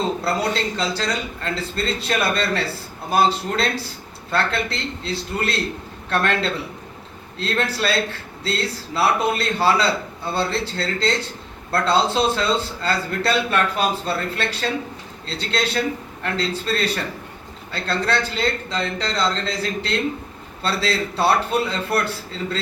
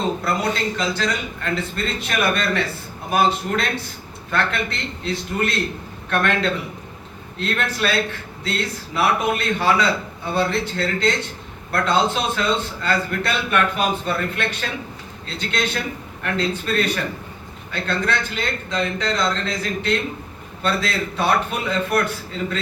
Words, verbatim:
Promoting cultural and spiritual awareness among students, faculty is truly commendable. Events like these not only honor our rich heritage but also serves as vital platforms for reflection, education and inspiration. I congratulate the entire organizing team for their thoughtful efforts in bringing